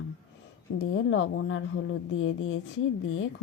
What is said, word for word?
দিয়ে লবণ আর হলুদ দিয়ে দিয়েছি, দিয়ে